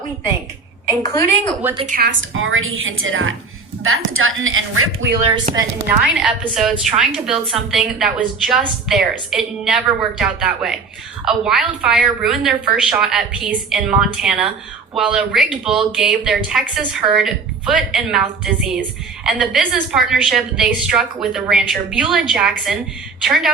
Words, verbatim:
we think, including what the cast already hinted at. Beth Dutton and Rip Wheeler spent nine episodes trying to build something that was just theirs. It never worked out that way. A wildfire ruined their first shot at peace in Montana, while a rigged bull gave their Texas herd foot and mouth disease. And the business partnership they struck with the rancher Beulah Jackson turned out